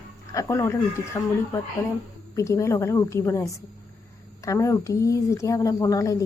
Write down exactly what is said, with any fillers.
আকৌ লগতে ৰুটি খাম বুলি কোৱাত মানে পিতিবাই লগালে ৰুটি বনাইছে তাৰমানে ৰুটি যেতিয়া মানে বনালে